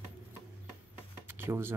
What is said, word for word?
Aqui usando